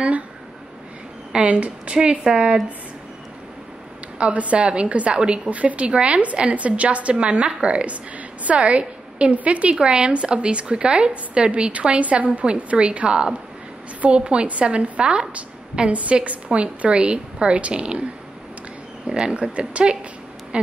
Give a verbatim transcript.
and two thirds of a serving, because that would equal fifty grams, and it's adjusted my macros. So in fifty grams of these quick oats, there would be twenty-seven point three carb, four point seven fat, and six point three protein. You then click the tick